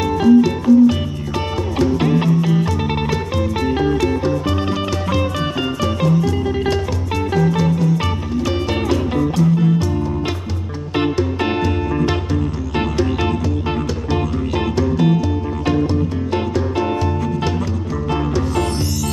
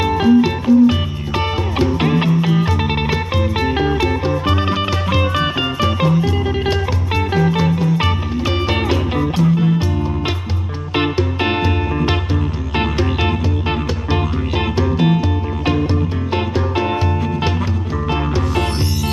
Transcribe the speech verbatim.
(no speech)